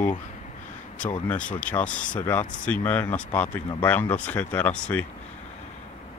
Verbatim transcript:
co odnesl čas, se vracíme naspátek na barandovské terasy